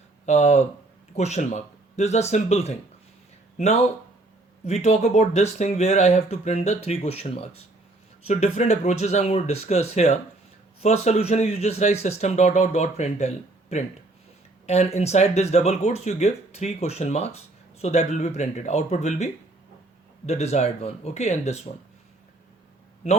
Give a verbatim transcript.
uh, question mark. This is a simple thing. Now we talk about this thing where I have to print the three question marks. So different approaches I'm going to discuss here. First solution is you just write system.out.println print, and inside this double quotes you give three question marks, so that will be printed. Output will be the desired one, okay, and this one.